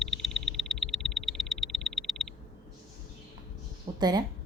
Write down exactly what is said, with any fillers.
ഉത്തരം